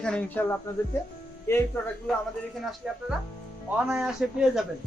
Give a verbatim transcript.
এখানে ইনশাআল্লাহ আপনাদেরকে এই প্রোডাক্টগুলো আমাদের এখানে আসলে আপনারা অনায়াসে পেয়ে যাবেন।